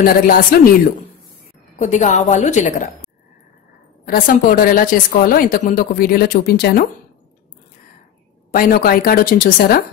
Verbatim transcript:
రెండున్నర గ్లాసులు నీళ్లు, కొద్దిగా ఆవాలు, జీలకర్ర. రసం పౌడర్ ఎలా చేసుకోవాలో ఇంతకు ముందు ఒక వీడియోలో చూపించాను. పైన ఒక ఐ కార్డ్ వచ్చింది చూసారా?